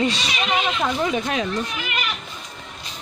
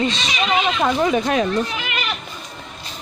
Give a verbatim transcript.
ছাগল দেখাই আনলো।